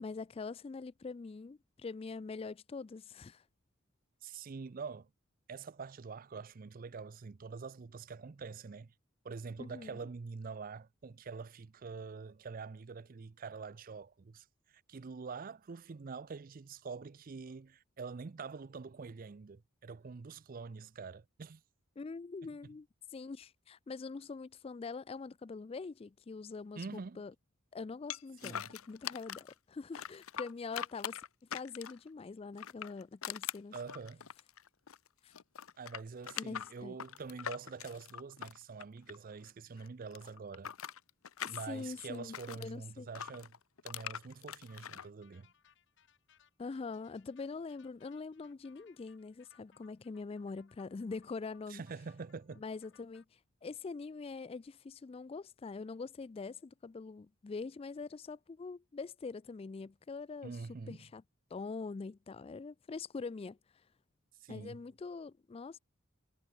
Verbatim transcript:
Mas aquela cena ali pra mim, pra mim é a melhor de todas. Sim, não. Essa parte do arco eu acho muito legal, assim, todas as lutas que acontecem, né? Por exemplo, daquela Uhum. menina lá com que ela fica, que ela é amiga daquele cara lá de óculos. Que lá pro final que a gente descobre que ela nem tava lutando com ele ainda. Era com um dos clones, cara. Uhum. Sim, mas eu não sou muito fã dela. É uma do cabelo verde que usa umas Uhum, roupas. Eu não gosto muito dela, fiquei sim. com muita raiva dela. Pra mim, ela tava se fazendo demais lá naquela, naquelas cenas. Aham. Ah, mas assim, Mas, é. eu também gosto daquelas duas, né, que são amigas, aí esqueci o nome delas agora. Mas Sim, que elas sim, foram também não juntas, sei. acho também elas muito fofinhas juntas ali. Aham, eu também não lembro. Eu não lembro o nome de ninguém, né? Você sabe como é que é a minha memória pra decorar nome. Mas eu também. Esse anime é, é difícil não gostar. Eu não gostei dessa do cabelo verde, mas era só por besteira também, né? Porque ela era super Uhum, chatona e tal. Era frescura minha. Mas é sim. muito. Nossa.